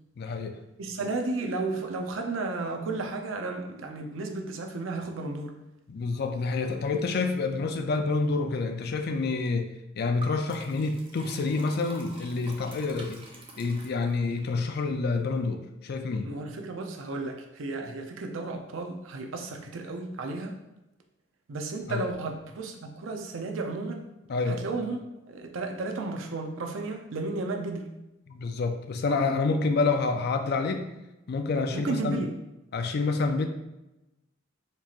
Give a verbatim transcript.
ده حقيقة. السنة دي لو لو خدنا كل حاجة، أنا يعني بنسبة تسعين في المية هياخد بالون دور. بالظبط، دي حقيقة. طب انت شايف بمناسبة بقى البالون دور وكده، انت شايف ان يعني بترشح مين التوب ثلاثة مثلا اللي يتع- يعني يترشحوا للبالون دور، شايف ما هو مين؟ الفكرة، بص هقول لك، هي هي فكرة دوري أبطال هيأثر كتير قوي عليها. بس أنت لو اه. هتبص على الكرة السنة دي عموما، ايوه. هتلاقيهم هم ثلاثة من برشلونة: رافينيا، لامين يامال، بدري. بالظبط، بس انا انا ممكن بقى لو ه- هعدل عليك، ممكن اشيل ممكن مثلا، ديمبلي. اشيل مثلا بيت.